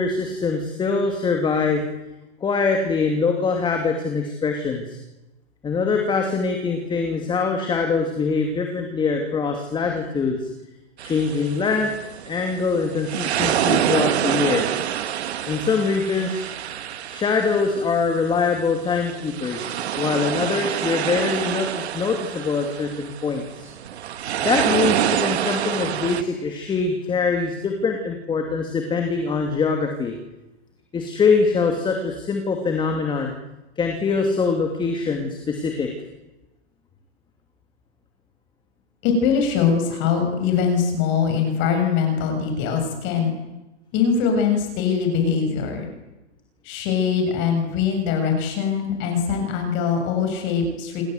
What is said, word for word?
systems still survive quietly in local habits and expressions. Another fascinating thing is how shadows behave differently across latitudes, changing length, angle, and consistency throughout the year. In some regions, shadows are reliable timekeepers, while in others they're barely not noticeable at certain points. That means even something as basic as shade carries different importance depending on geography. It's strange how such a simple phenomenon can feel so location-specific. It really shows how even small environmental details can influence daily behavior. Shade and wind direction and sun angle all shape strict